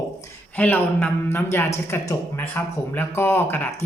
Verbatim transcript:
ให้เรานำน้ำยาเช็ดกระจกนะครับผมแล้วก็กระดาษ